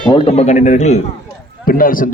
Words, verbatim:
volt மகனினர்கள் பின்னால் சென்று